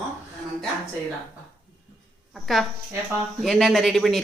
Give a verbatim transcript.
செய்யலாம். அக்கா என்னென்ன ரெடி பண்ணி